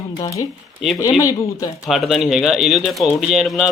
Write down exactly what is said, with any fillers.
ਹੁੰਦਾ ਇਹ ਇਹ ਮਜ਼ਬੂਤ ਹੈ, ਫਟਦਾ ਨਹੀਂ ਹੈਗਾ। ਇਹਦੇ ਉੱਤੇ ਆਪਾਂ ਉਹ ਡਿਜ਼ਾਈਨ ਬਣਾ